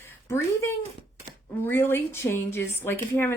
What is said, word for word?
Breathing really changes, like if you're having